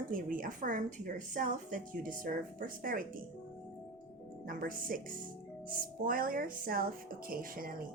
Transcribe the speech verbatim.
Reaffirm to yourself that you deserve prosperity. Number six, spoil yourself occasionally.